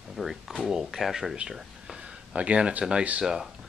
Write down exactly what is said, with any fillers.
a very cool cash register. Again, it's a nice uh,